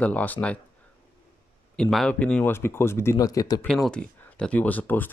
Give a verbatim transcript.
the last night, in my opinion, was because we did not get the penalty that we were supposed to